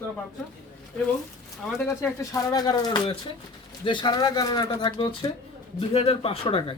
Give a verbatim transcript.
পাচ্ছ। এবং আমাদের কাছে একটা সারারা গারারা রয়েছে, যে সারারা গারারাটা থাকবে হচ্ছে দুই হাজার পাঁচশো টাকায়।